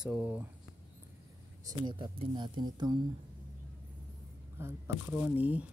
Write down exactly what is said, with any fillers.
So sinet up din natin itong Alpacrony